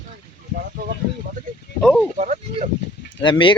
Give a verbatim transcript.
Oh, මේක